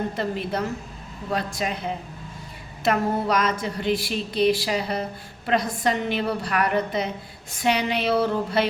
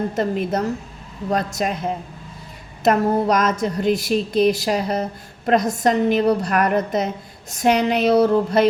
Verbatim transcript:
तमिदं वचः तमुवाच हृषीकेशः प्रहसन्निव भारत सेनयोरुभयोर्मध्ये